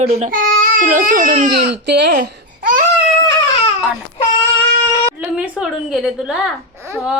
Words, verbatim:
सोडून तुला सोडून गेल ते मी सोडून गेले तुला.